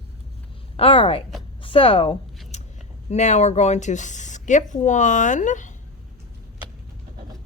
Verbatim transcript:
All right, so now we're going to skip one